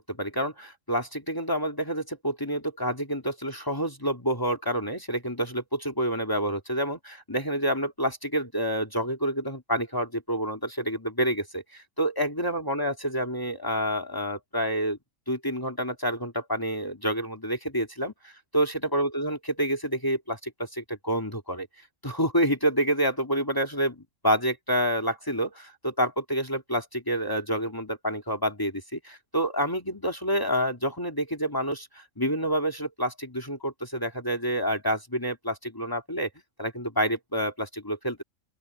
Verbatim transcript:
করতে পারি। কারণ প্লাস্টিকটা কিন্তু আমাদের দেখা যাচ্ছে প্রতিনিয়ত কাজে কিন্তু আসলে সহজলভ্য হওয়ার কারণে সেটা কিন্তু আসলে প্রচুর পরিমাণে ব্যবহার হচ্ছে। যেমন দেখেন এই যে আমরা প্লাস্টিকের আ জগে করে কিন্তু এখন পানি খাওয়ার যে প্রবণতা সেটা কিন্তু বেড়ে গেছে। তো একদিন আমার মনে আছে যে আমি আ আ প্রায় দুই তিন ঘন্টা না চার ঘন্টা পানি জগের মধ্যে রেখে দিয়েছিলাম। তো সেটা পরবর্তীতে যখন খেতে গেছি দেখি প্লাস্টিক, প্লাস্টিক একটা গন্ধ করে। তো এইটা দেখে যে এত পরিমাণে আসলে বাজে একটা লাগছিল। তো তারপর থেকে আসলে প্লাস্টিকের আ জগের মধ্যে আর পানি খাওয়া বাদ দিয়ে দিছি। তো আমি কিন্তু আসলে আ যখনই দেখি যে মানুষ বিভিন্নভাবে আসলে প্লাস্টিক দূষণ করতেছে, দেখা যায় যে আ ডাস্টবিনে প্লাস্টিক গুলো না ফেলে তারা কিন্তু বাইরে আ প্লাস্টিক গুলো ফেলতে